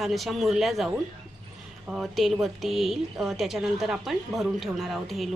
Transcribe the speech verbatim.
अशा मुरल्या जाऊन तेल वरती येईल, त्याच्यानंतर आपण भरून ठेवणार आहोत हे